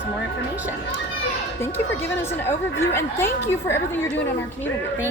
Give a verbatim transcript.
more information. Thank you for giving us an overview, and thank you for everything you're doing in our community. Thank